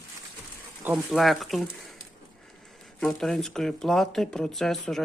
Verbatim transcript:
комплекту материнської плати, процесора